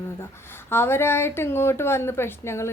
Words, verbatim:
അവരായിട്ട് ഇങ്ങോട്ട് വന്ന് പ്രശ്നങ്ങൾ